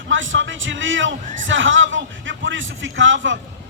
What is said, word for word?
mas somente liam, cerravam e por isso ficava